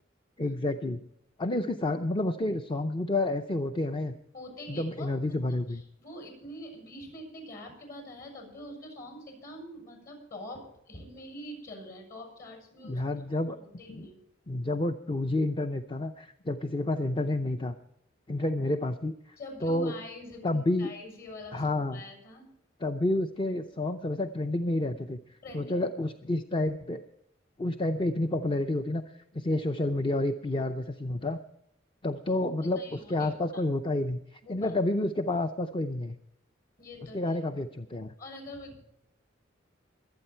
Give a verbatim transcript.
Exactly exactly. अरे उसके साथ मतलब उसके सॉन्ग्स भी तो यार ऐसे होते हैं ना यार, होते ही एकदम और एनर्जी से भरे हुए। वो इतनी बीच में इतने गैप के बाद आया तब भी उसके सॉन्ग्स एकदम मतलब टॉप में ही चल रहे हैं, टॉप चार्ट्स में उसके यार सॉन्ग जब रुकते ही नहीं। जब वो टू जी इंटरनेट था ना, जब किसी के पास इंटरनेट नहीं था, इनफैक्ट मेरे पास भी, जब तो ब्लू आईज तब भी, हिप्नोटाइज ये वाला सॉन्ग हाँ, आया था। तब भी उसके सॉन्ग्स हमेशा ट्रेंडिंग में ही रहते थे। सोचो ट्रेंडिंग। अगर उस इस टाइम पे उस टाइम पे इतनी पॉपुलैरिटी होती ना, जैसे ये सोशल मीडिया और ये पी आर जैसा सीन होता, तब तो तो मतलब सही हो उसके नहीं आसपास कोई पाता। होता ही नहीं। वो इनफैक्ट बात, अभी भी उसके पास आसपास कोई नहीं है। ये तो उसके है। गाने काफी अच्छे होते हैं। और अगर